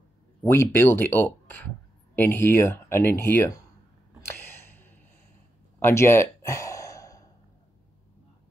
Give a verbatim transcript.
we build it up in here and in here. And yet,